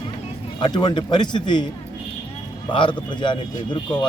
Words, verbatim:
అటువంటి పరిస్థితి భారత ప్రజానికి ఎదుర్కోవాలి.